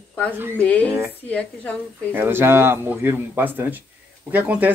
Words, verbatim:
quase um mês, é. se é que já não fez. Elas um já mês. morreram bastante. O que acontece